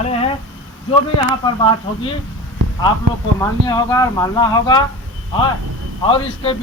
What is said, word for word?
है। जो भी यहाँ पर बात होगी आप लोग को मान्य होगा और मानना होगा और इसके